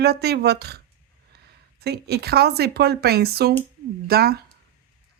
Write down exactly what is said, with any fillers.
Flottez votre... Écrasez pas le pinceau dans